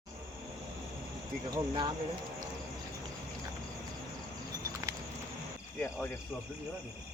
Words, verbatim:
ตีกับห้องน้ำเลยนะเนี่ยเอาจากสวนขึ้นเยอะดิ